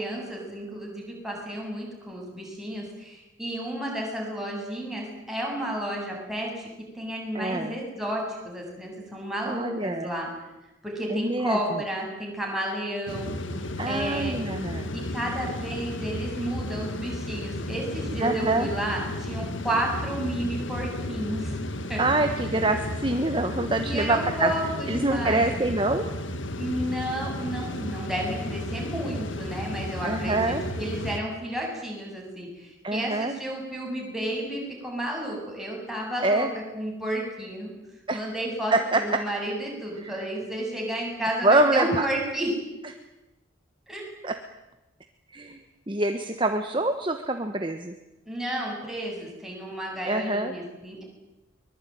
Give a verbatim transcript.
Crianças, inclusive, passeiam muito com os bichinhos, e uma dessas lojinhas é uma loja pet que tem animais Hã. exóticos, as crianças são malucas Olha, lá, porque é tem mesmo? cobra, tem camaleão, eh, Ah. e cada vez eles mudam os bichinhos. Esses dias eu fui Aham. lá, tinham quatro mini porquinhos. Ai, que gracinha, dá vontade de E levar eram pra casa. fofos Eles não demais. crescem não? Não, não não devem crescer muito, né, mas eu Aham. acredito que eles eram filhotinhos, assim. Quem Aham. assistiu o filme Baby ficou maluco, eu estava É? louca com um porquinho, mandei foto para o meu marido e tudo, falei: "Se você chegar em casa vai Vamos ter um levar. porquinho". E eles ficavam soltos ou ficavam presos? Não, presos, tem uma Aham. gaiolinha, assim.